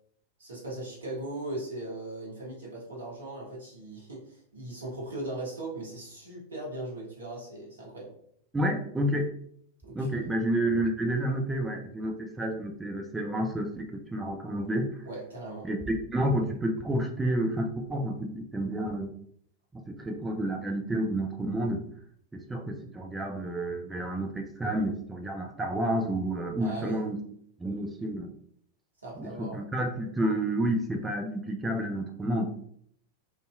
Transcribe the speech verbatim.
Ça se passe à Chicago, et c'est euh, une famille qui a pas trop d'argent, et en fait, ils, ils sont proprios d'un resto, mais c'est super bien joué, tu verras, c'est c'est incroyable. Ouais, ok. Donc Ok, bah, j'ai tu... j'ai déjà noté, ouais, j'ai noté ça, j'ai noté le Sévrance aussi que tu m'as recommandé. Ouais, Et carrément. effectivement, quand tu peux te projeter, euh, enfin, je comprends quand tu dis que t'aimes bien, euh, quand c'est très proche de la réalité ou de notre monde. C'est sûr que si tu regardes euh, vers un autre extrême, et si tu regardes un Star Wars ou, euh, ou Ah justement oui, une, une film, ça n'a rien des à choses comme voir. ça, tu te, oui, c'est pas duplicable à notre monde.